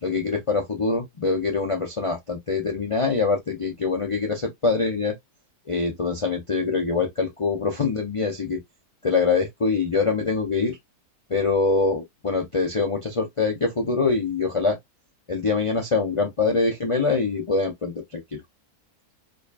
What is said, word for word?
lo que quieres para futuro. Veo que eres una persona bastante determinada y aparte que, que bueno que quieras ser padre, ya eh, tu pensamiento yo creo que igual calcó profundo en mí, así que te lo agradezco y yo ahora me tengo que ir. Pero bueno, te deseo mucha suerte aquí a futuro y ojalá el día de mañana sea un gran padre de gemela y puedas emprender tranquilo.